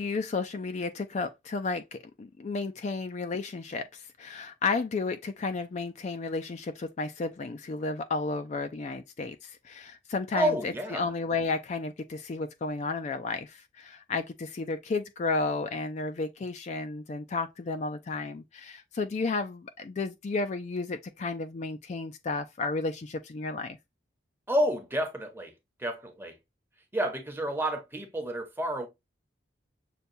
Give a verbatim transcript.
use social media to co- to like maintain relationships. I do it to kind of maintain relationships with my siblings who live all over the United States. Sometimes Oh, it's the yeah. only way I kind of get to see what's going on in their life. I get to see their kids grow and their vacations and talk to them all the time. So do you have does do you ever use it to kind of maintain stuff or relationships in your life? Oh, definitely, definitely. Yeah, because there are a lot of people that are far